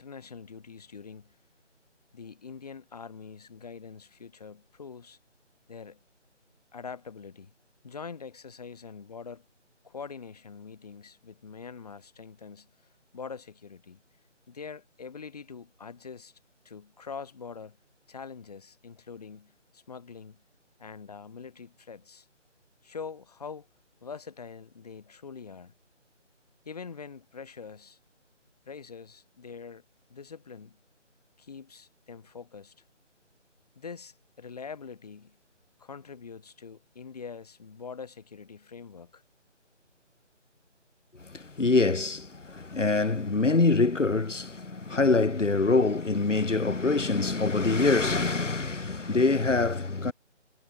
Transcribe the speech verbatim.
international duties during the Indian Army's guidance future proves their adaptability. Joint exercise and border coordination meetings with Myanmar strengthens border security. Their ability to adjust to cross-border challenges, including smuggling and uh, military threats, show how versatile they truly are. Even when pressures rises, their discipline keeps them focused. This reliability contributes to India's border security framework. Yes, and many records highlight their role in major operations over the years. They have